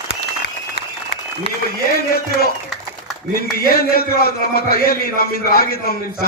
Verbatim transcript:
ನೀವು ಏನ್ ಹೇಳ್ತಿರೋ ನಿಮ್ಗೆ ಏನ್ ಹೇಳ್ತಿರೋ ನಮ್ಮ ಹತ್ರ ಹೇಳಿ, ನಮ್ಮಿಂದ ಆಗಿದ್ದು ನಮ್